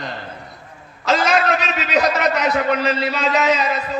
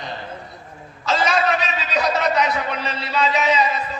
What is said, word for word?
আল্লাহর নবীর বিবি হযরত আয়েশা বললেন লিমা জা ইয়া রাসূল